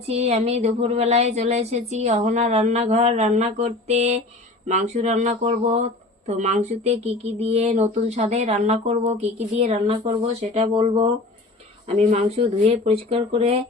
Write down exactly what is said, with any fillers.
আমি দুপুরবেলায় চলে এসেছি অহনা রান্নাঘর রান্না করতে। মাংস রান্না করব, তো মাংসতে কি কি দিয়ে নতুন স্বাদে রান্না করব, কি কি দিয়ে রান্না করব সেটা বলবো। আমি মাংস ধুয়ে পরিষ্কার করে